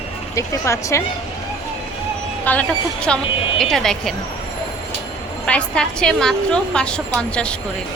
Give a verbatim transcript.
দেখতে পাচ্ছেন কালারটা খুব চমৎকার। এটা দেখেন, প্রাইস থাকছে মাত্র পাঁচশো পঞ্চাশ করে।